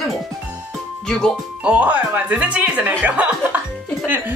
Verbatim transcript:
でもじゅうご。おいお前全然違えじゃねえか